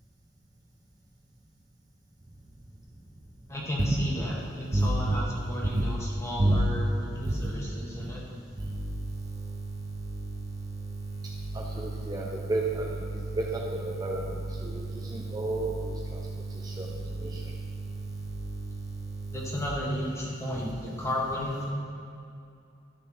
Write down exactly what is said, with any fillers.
I can see that. It's all about supporting those smaller producers, isn't it? Absolutely, and the better, it's better for the environment to reducing all this transportation emission. That's another huge point. The carbon